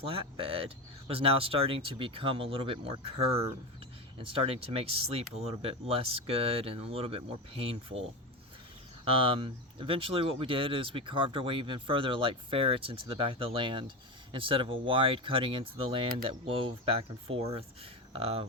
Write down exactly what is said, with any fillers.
flatbed was now starting to become a little bit more curved and starting to make sleep a little bit less good and a little bit more painful. Um, eventually what we did is we carved our way even further like ferrets into the back of the land. Instead of a wide cutting into the land that wove back and forth, uh,